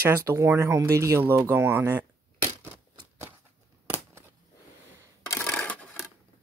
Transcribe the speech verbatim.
which has the Warner Home Video logo on it.